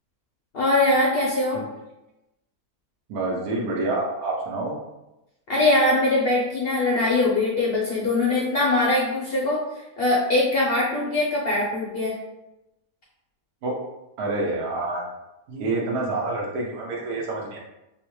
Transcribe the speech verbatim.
और यार कैसे हो? बस जी बढ़िया। आप सुनाओ। अरे यार, मेरे बेड की ना लड़ाई हो गई है टेबल से। दोनों ने इतना मारा एक दूसरे को। अ, एक का हाथ टूट गया, एक का पैर टूट गया है। ओ, अरे यार, ये इतना ज्यादा लड़ते क्यों है? मेरी तो ये समझ नहीं